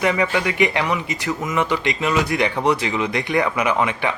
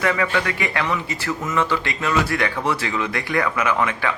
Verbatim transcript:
তো আমি আপনাদেরকে এমন কিছু উন্নত টেকনোলজি দেখাবো যেগুলো দেখলে আপনারা অনেকটা